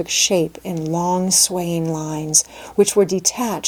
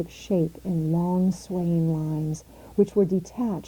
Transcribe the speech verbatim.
shape in long swaying lines, which were detached